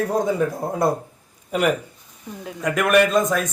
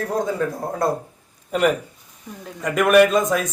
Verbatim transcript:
Fourth ഉണ്ട് കേട്ടോ, ഉണ്ടാവും അല്ലേ? അടിപൊളിയായിട്ടുള്ള സൈസ്